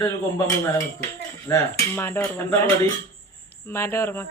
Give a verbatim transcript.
കൊമ്പ് നമ്മൾ നിലനിർത്തും അല്ലേ? എന്താ മതി?